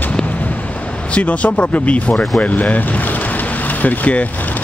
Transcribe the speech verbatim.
Sì, non sono proprio bifore quelle, perché